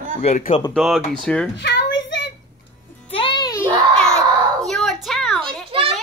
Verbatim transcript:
We got a couple doggies here. How is it day no! at your town? It's